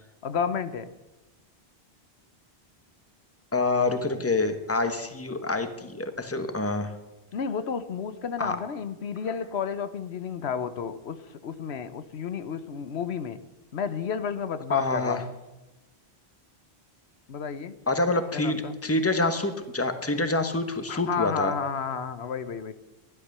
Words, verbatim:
A government है। आ, रुके रुके, आई सी यू आई टी ऐसे आ, नहीं वो तो उस उसके अंदर नाम था ना, आ, इंपीरियल कॉलेज ऑफ इंजीनियरिंग था वो तो, उस उसमें उस यूनि उस मूवी में। मैं रियल वर्ल्ड में बत, हाँ बात हाँ कर रहा हूँ। हाँ। बताइए। अच्छा, मतलब क्या थ्री नाम था? थ्री इडियट जहाँ शूट जहाँ थ्री इडियट जहाँ शूट शूट हाँ हुआ हाँ था। हाँ हाँ हाँ हाँ, वही वही वही।